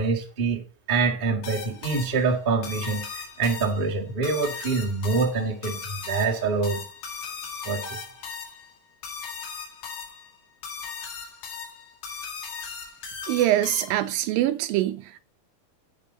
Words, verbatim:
honesty and empathy instead of competition and comparison. We would feel more connected, less alone. What you- Yes, absolutely.